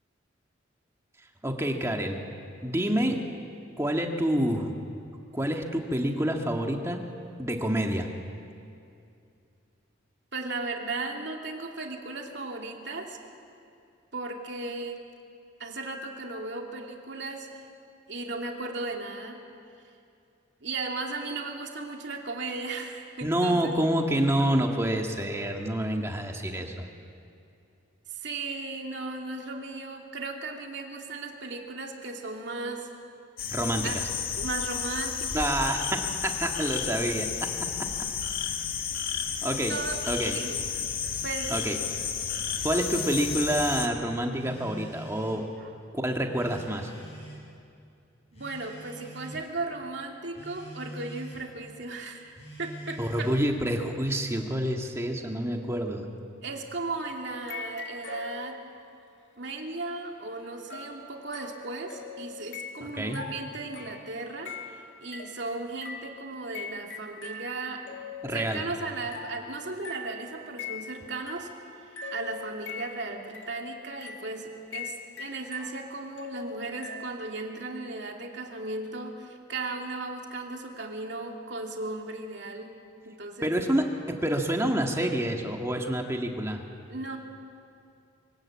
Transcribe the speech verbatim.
Ok, Karen, dime cuál es tu, cuál es tu película favorita de comedia. Pues la verdad no tengo películas favoritas porque hace rato que no veo películas y no me acuerdo de nada. Y además a mí no me gusta mucho la comedia. No, Entonces, ¿cómo que no? No puede ser. No me vengas a decir eso. sí, no, no es lo mío. Creo que a mí me gustan las películas que son más, Románticas. ac- más románticas. Ah, lo sabía. Ok, Todo, ok, y ok. pues ¿Cuál es tu película romántica favorita o cuál recuerdas más? bueno, pues si fuese algo romántico, Orgullo y Prejuicio. Orgullo y prejuicio, ¿cuál es eso? No me acuerdo. Es como en la edad media o no sé, un poco después, y es es como Ok. un ambiente de Inglaterra y son gente como de la familia Real. cercanos a la, a- no son de la realeza, pero son cercanos a la familia real británica y pues es en esencia como las mujeres cuando ya entran en edad de casamiento, cada una va buscando su camino con su hombre ideal. Pero es Entonces, una, pero suena a una serie eso, o es una película. no.